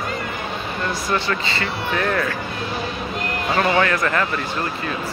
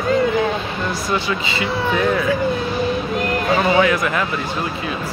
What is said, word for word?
It's such a cute bear. I don't know why he has a hat, but he's really cute.